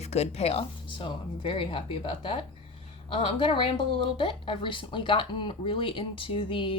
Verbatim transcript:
good payoff, so I'm very happy about that. Uh, I'm going to ramble a little bit. I've recently gotten really into the